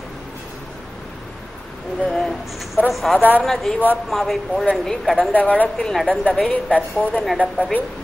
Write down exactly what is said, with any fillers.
இந்த அப்புறம் சாதாரண ஜீவாத்மாவை போலன்றி கடந்த காலத்தில் நடந்தவை, தற்போது நடப்பவை,